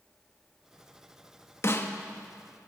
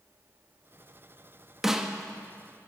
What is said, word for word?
(no speech)